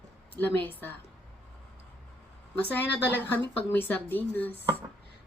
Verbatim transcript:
lamesa. Masaya na talaga kami pag may sardinas.